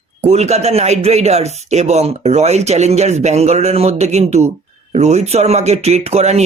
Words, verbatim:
Kolkata night Riders এবং royal Challengers ব্যাঙ্গালোরের মধ্যে কিন্তু রোহিত শর্মাকে ট্রেড করা নিয়ে